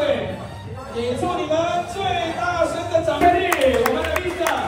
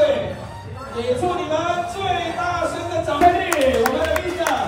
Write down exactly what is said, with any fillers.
给出你们最大声的掌声！我们的队长。